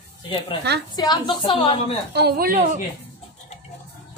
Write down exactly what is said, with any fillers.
Sige, pre. Ha? Si Antok Sawan. Oh, wala. Sige.